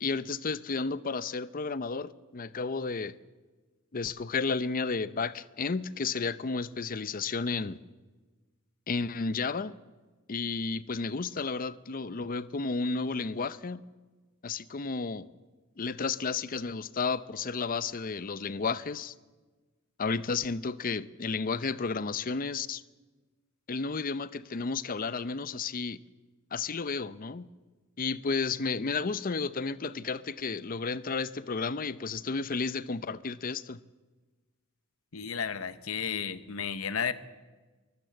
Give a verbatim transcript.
y ahorita estoy estudiando para ser programador. Me acabo de, de escoger la línea de back-end, que sería como especialización en, en Java. Y pues me gusta, la verdad, lo, lo veo como un nuevo lenguaje, así como letras clásicas me gustaba por ser la base de los lenguajes. Ahorita siento que el lenguaje de programación es el nuevo idioma que tenemos que hablar, al menos así, así lo veo, ¿no? Y pues me, me da gusto, amigo, también platicarte que logré entrar a este programa y pues estoy muy feliz de compartirte esto. Y la verdad es que me llena de